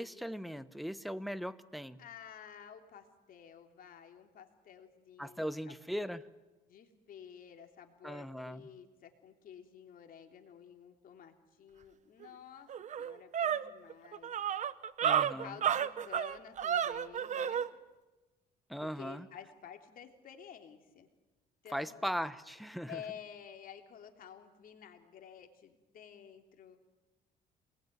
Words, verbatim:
este alimento, esse é o melhor que tem. Ah, o pastel, vai, um pastelzinho, Pastelzinho de feira? sabor de feira, sabor Aham. pizza, com queijinho, orégano e um tomatinho. Nossa senhora, é bom demais. Um Aham. caldo de cana também, né, porque Aham. faz parte da experiência. Você Faz parte. É, e aí colocar um vinagrete dentro.